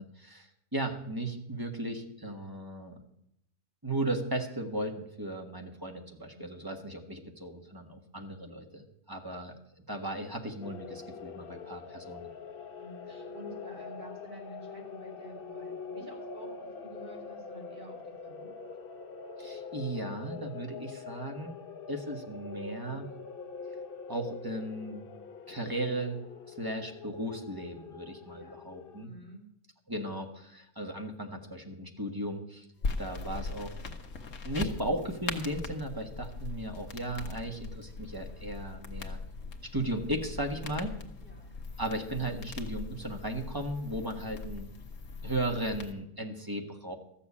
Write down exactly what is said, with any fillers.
ja, nicht wirklich, äh, nur das Beste wollten für meine Freundin zum Beispiel. Also, das war jetzt nicht auf mich bezogen, sondern auf andere Leute. Aber da war hatte ich 'n mulmiges Gefühl immer bei paar Personen. Und, äh, gab's denn eine Entscheidung, bei der du halt nicht aufs Bauchgefühl gehört hast, sondern eher auf die Vernunft? Ja, da würde ich sagen, ist es mehr auch im Karriere/Berufsleben, würde ich mal Ja. behaupten. Mhm. Genau. Also, angefangen hat zum Beispiel mit'm Studium. Da war es auch nicht Bauchgefühl in dem Sinne, aber ich dachte mir auch: „Ja, eigentlich interessiert mich ja eher mehr Studium X“, sage ich mal. Ja. Aber ich bin halt in Studium Y reingekommen, wo man halt 'n höheren N C braucht.